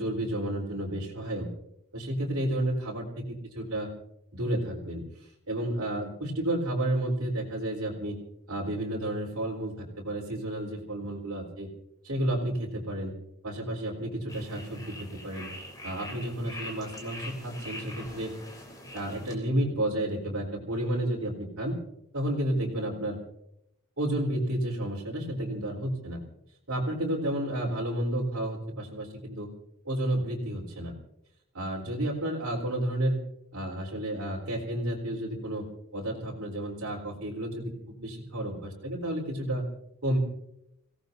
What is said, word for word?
চর্বি জমানোর জন্য বেশ সহায়ক। তো সেক্ষেত্রে এই ধরনের খাবার থেকে কিছুটা দূরে থাকবেন এবং আ পুষ্টিকর খাবারের মধ্যে দেখা যায় যে আপনি আ বিভিন্ন ধরনের ফলমূল থাকতে পারে, সিজনাল যে ফলমূলগুলো আছে সেগুলো আপনি খেতে পারেন। পাশাপাশি আপনি কিছুটা শাকসবজি খেতে পারেন। আ আপনি যখন আসলে মাছ, মাংস খাচ্ছেন সেক্ষেত্রে আ একটা লিমিট বজায় রেখে বা একটা পরিমাণে যদি আপনি খান, তখন কিন্তু দেখবেন আপনার ওজন বৃদ্ধির যে সমস্যাটা সেটা কিন্তু আর হচ্ছে না। তো আপনার কিন্তু তেমন আ ভালো-মন্দ খাওয়া হচ্ছে, পাশাপাশি কিন্তু ওজনও বৃদ্ধি হচ্ছে না। আর যদি আপনার আ কোন ধরনের আ আসলে আ ক্যাফেইন জাতীয় যদি কোন পদার্থ আপনার যেমন চা, কফি এগুলো যদি খুব বেশি খাওয়ার অভ্যাস থাকে তাহলে কিছুটা কম